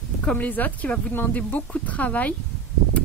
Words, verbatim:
comme les autres, qui va vous demander beaucoup de travail.